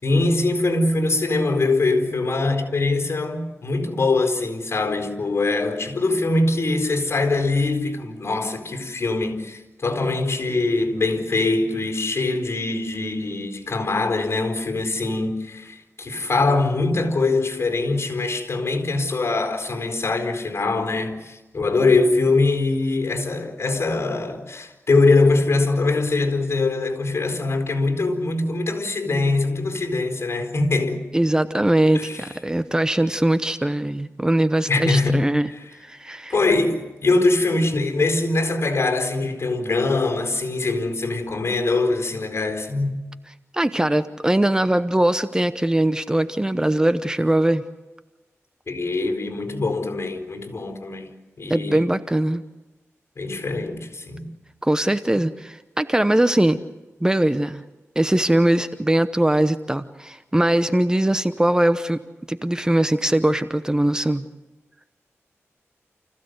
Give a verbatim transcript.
Sim, sim, fui, no- fui no cinema ver, foi, foi uma experiência muito boa, assim, sabe? Tipo, é o tipo do filme que você sai dali e fica, nossa, que filme totalmente bem feito e cheio de, de, de camadas, né? Um filme, assim, que fala muita coisa diferente, mas também tem a sua, a sua mensagem final, né? Eu adorei o filme e essa, essa teoria da conspiração talvez não seja tanto teoria da conspiração, né? Porque é muito, muito, muita coincidência, muita coincidência, né? Exatamente, cara. Eu tô achando isso muito estranho. O universo tá estranho. Pô, e, e outros filmes ne- nesse, nessa pegada, assim, de ter um drama, assim, você, me- você me recomenda? Outros, assim, legais, assim? Ai, cara, ainda na vibe do Oscar tem aquele Ainda Estou Aqui, né? Brasileiro, tu chegou a ver? Peguei, vi, muito bom também, muito bom também. É bem E bacana. bem diferente, assim. Com certeza. Ai, cara, mas assim, beleza. Esses filmes bem atuais e tal. Mas me diz assim, qual é o fi- tipo de filme assim que você gosta pra eu ter uma noção?